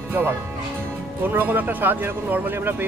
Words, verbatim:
এটাও ভালো, অন্যরকম একটা স্বাদ যেরকম নর্মালি আমরা